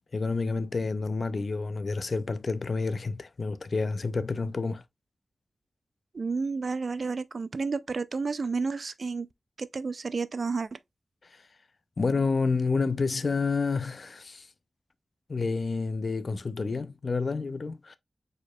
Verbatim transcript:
económicamente normal y yo no quiero ser parte del promedio de la gente. Me gustaría siempre esperar un poco más. Mm, vale, vale, vale, comprendo, pero tú más o menos en qué te gustaría trabajar. Bueno, en alguna empresa eh, de consultoría, la verdad, yo creo.